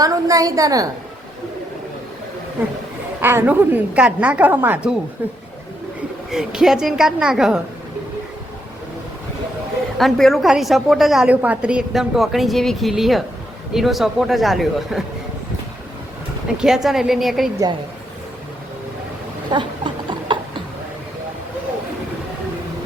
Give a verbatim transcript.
आणून नाही त्यानं आणून काढ नाख माथું ખેંચીને કાઢ નાખ અને પેલું ખાલી સપોર્ટ જ આલ્યો પાતરી એકદમ ટોકણી જેવી ખીલી હ એનો સપોર્ટ જ આલ્યો ખેંચે ને એટલે નીકળી જ જાય